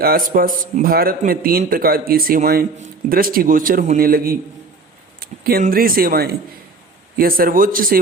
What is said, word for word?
आसपास भारत में तीन प्रकार की सेवाएं दृष्टिगोचर होने लगी। केंद्रीय सेवाएं, यह सर्वोच्च सेवा